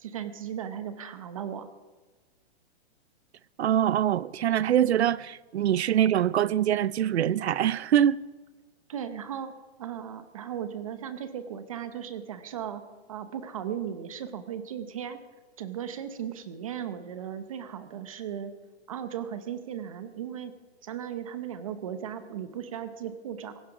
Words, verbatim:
计算机的，他就卡了我。哦哦，天呐，他就觉得你是那种高精尖的技术人才。对，然后呃，然后我觉得像这些国家，就是假设呃不考虑你是否会拒签，整个申请体验，我觉得最好的是澳洲和新西兰，因为相当于他们两个国家你不需要记护照。